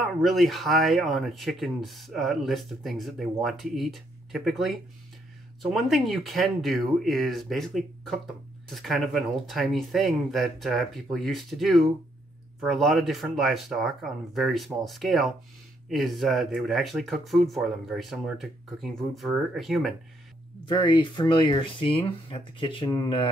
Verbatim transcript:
not really high on a chicken's uh, list of things that they want to eat typically. So one thing you can do is basically cook them. This is kind of an old-timey thing that uh, people used to do for a lot of different livestock on a very small scale, is uh, they would actually cook food for them, very similar to cooking food for a human. Very familiar scene at the kitchen uh,